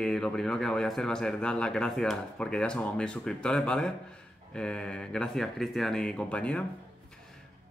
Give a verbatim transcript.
Y lo primero que voy a hacer va a ser dar las gracias porque ya somos mil suscriptores, ¿vale? Eh, gracias Cristian y compañía.